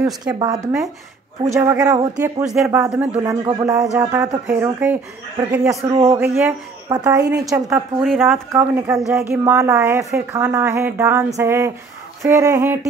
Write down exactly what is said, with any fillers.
उसके बाद में पूजा वगैरह होती है। कुछ देर बाद में दुल्हन को बुलाया जाता है। तो फेरों की प्रक्रिया शुरू हो गई है। पता ही नहीं चलता पूरी रात कब निकल जाएगी। माला है, फिर खाना है, डांस है, फेरे हैं।